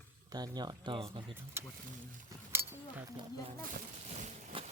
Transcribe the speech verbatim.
ตาเหยาะต่อกันพี่น้องตาเหยาะต่อ